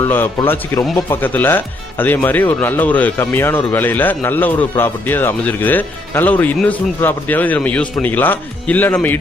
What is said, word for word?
பொள்ளாச்சிக்கு ரொம்ப பக்கத்தில், அதே மாதிரி ஒரு நல்ல ஒரு கம்மியான ஒரு விலையில் நல்ல ஒரு ப்ராப்பர்ட்டியாக அது அமைஞ்சிருக்குது. நல்ல ஒரு இன்வெஸ்ட்மெண்ட் ப்ராப்பர்ட்டியாகவே இதை நம்ம யூஸ் பண்ணிக்கலாம். இல்லை நம்ம